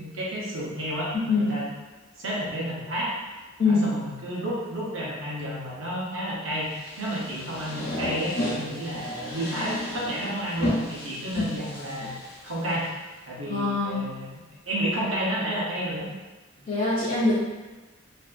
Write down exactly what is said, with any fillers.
cái cái sườn heo á, Ừm, người ừm. ta xếp một cái hình tháp, rồi Ừm. xong rồi mình cứ rút rút ra mình ăn dần và nó khá là cay. Nếu mà chị không ăn được cay á, thì mình nghĩ là dư sải tất cả các món ăn luôn, thì chị cứ nên chọn là không cay, tại vì, Ờ. ờ, em nghĩ không cay nó đã là cay rồi đó. Thế à, chị ăn được